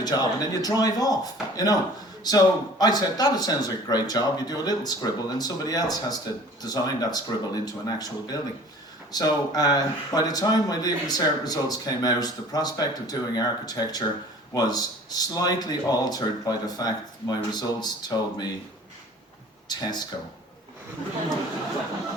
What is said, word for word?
job, and then you drive off, you know. So I said, that sounds like a great job. You do a little scribble, and somebody else has to design that scribble into an actual building. So uh, by the time my Leaving Cert results came out, the prospect of doing architecture was slightly altered by the fact my results told me Tesco.